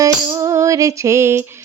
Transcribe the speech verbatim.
જરૂર છે